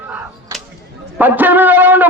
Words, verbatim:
పద్దెనిమిది వేల